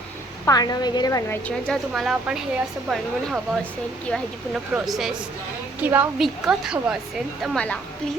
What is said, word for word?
पानं वगैरे बनवायची आहे. जर तुम्हाला पण हे असं बनवून हवं असेल किंवा ह्याची पूर्ण प्रोसेस किंवा विकत हवं असेल तर मला प्लीज